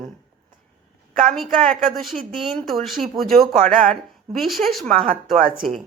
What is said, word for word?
কামিকা একাদশীর দিন তুলসী পুজো করার বিশেষ মাহাত্ম্য আছে।